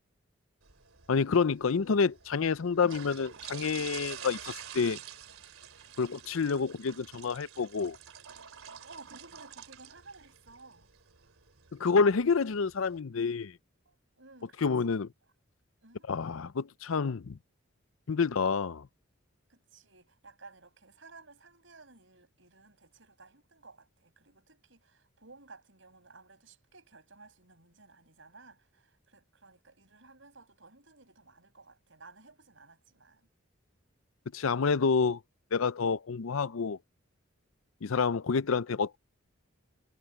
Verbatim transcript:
아니 그러니까 인터넷 장애 상담이면은 장애가 있었을 때 그걸 고치려고 고객은 전화할 거고 어, 그 부분에 고객은 화가 했어. 그거를 해결해 주는 사람인데 응, 어떻게 보면은 응. 야 그것도 참 힘들다. 그치. 약간 이렇게 사람을 상대하는 일, 일은 대체로 다 힘든 것 같아. 그리고 특히 보험 같은 경우는 아무래도 쉽게 결정할 수 있는 문제는 아니잖아. 그래, 그러니까 일을 하면서도 더 힘든 일이 더 많을 것 같아. 나는 해보진 않았지만. 그치 아무래도 내가 더 공부하고 이 사람 고객들한테 어,